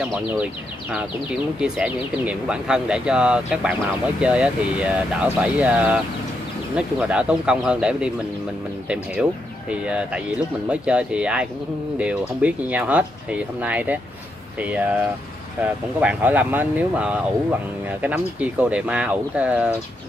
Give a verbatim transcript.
Mọi người à, cũng chỉ muốn chia sẻ những kinh nghiệm của bản thân để cho các bạn nào mới chơi á, thì đỡ phải à, nói chung là đỡ tốn công hơn để đi mình mình mình tìm hiểu. Thì à, tại vì lúc mình mới chơi thì ai cũng đều không biết như nhau hết. Thì hôm nay đó thì à, à, cũng có bạn hỏi Lâm á, nếu mà ủ bằng cái nấm Chico de Ma ủ ta,